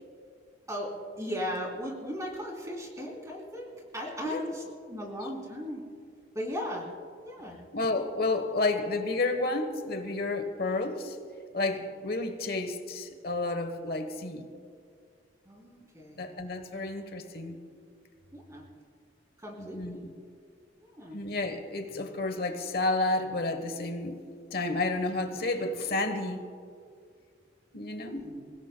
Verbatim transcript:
Oh, yeah, we, we might call it fish egg, I think. I, I haven't seen it in a long time. But yeah, yeah. Well, well, like the bigger ones, the bigger pearls, like really taste a lot of like sea, Okay. that, and that's very interesting. Yeah, completely. Mm. Yeah. Yeah, it's of course like salad, but at the same time, I don't know how to say it, but sandy, you know?